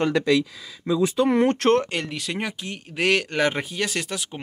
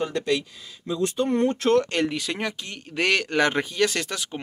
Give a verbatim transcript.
actual de P E I. Me gustó mucho el diseño aquí de las rejillas estas como